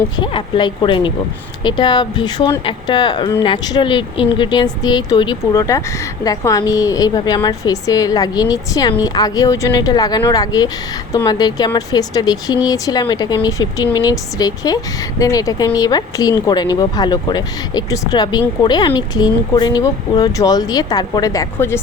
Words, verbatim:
মুখে অ্যাপ্লাই করে নিব। এটা ভীষণ একটা ন্যাচারাল ইনগ্রিডিয়েন্টস দিয়েই তৈরি পুরোটা। দেখো আমি এইভাবে আমার ফেসে লাগিয়ে নিচ্ছি। আমি আগে ওই জন্য এটা লাগানোর আগে তোমাদেরকে আমার ফেসটা দেখিয়ে নিয়েছিলাম। এটাকে আমি ফিফটিন মিনিটস রেখে দেন এটাকে আমি এবার ক্লিন করে নিব ভালো করে, একটু স্ক্রাবিং করে আমি ক্লিন করে নিব পুরো জল দিয়ে। তারপরে দেখো যে